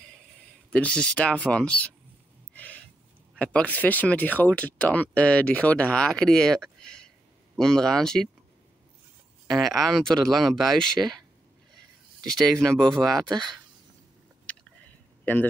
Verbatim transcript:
Dit is de stavans. Hij pakt vissen met die grote, tand, uh, die grote haken die je onderaan ziet. En hij ademt door het lange buisje. Die steekt naar boven water. En de